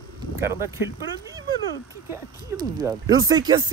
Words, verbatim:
O cara dá aquele pra mim, mano. O que, que é aquilo, viado? Eu sei que assim.